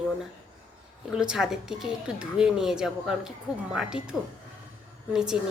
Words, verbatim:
না, এগুলো ছাদের থেকে একটু ধুয়ে নিয়ে যাব, কারণ কি খুব মাটি তো নিচে